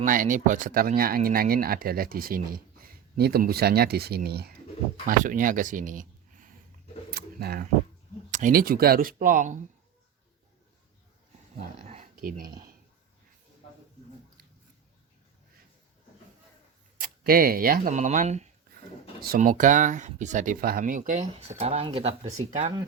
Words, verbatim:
Nah, ini buat setarnya angin-angin adalah di sini. Ini tembusannya di sini, masuknya ke sini. Nah, ini juga harus plong. Nah, gini. Oke ya teman-teman, semoga bisa dipahami. Oke, sekarang kita bersihkan.